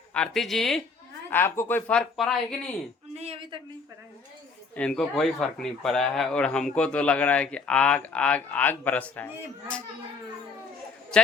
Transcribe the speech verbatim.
आरती जी आपको कोई फर्क पड़ा है कि नहीं? नहीं अभी तक नहीं पड़ा है। इनको कोई फर्क नहीं पड़ा है और हमको तो लग रहा है कि आग आग आग बरस रहा है।